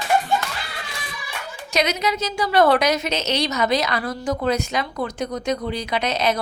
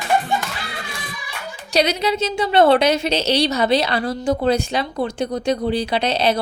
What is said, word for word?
সেদিনকার কিন্তু আমরা হোটেলে ফিরে এইভাবেই আনন্দ করেছিলাম, করতে করতে ঘড়ির কাঁটায় এগারো